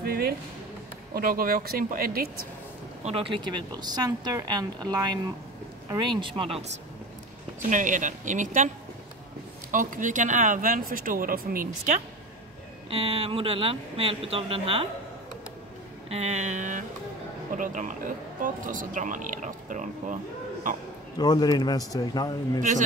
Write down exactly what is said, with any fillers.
vi vill. Och då går vi också in på edit. Och då klickar vi på center and align arrange models. Så nu är den i mitten. Och vi kan även förstora och förminska eh, modellen med hjälp av den här. Eh, och då drar man uppåt och så drar man neråt beroende på... Ja. Du håller in vänster knapp.